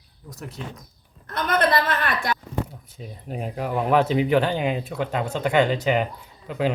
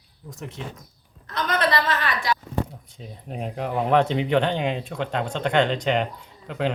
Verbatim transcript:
รู้สึกคิดเอามากระดามาหาจ้าโอเคยังไงก็หวังว่าจะมีประโยชน์ให้ยังไงช่วยกดติดตามกดซับสไครบ์และแชร์เพื่อเป็น